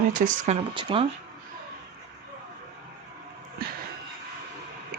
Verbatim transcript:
HS கண்டுபிடிச்சிக்கலாம்.